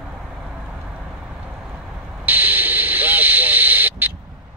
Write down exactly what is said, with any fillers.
Last one.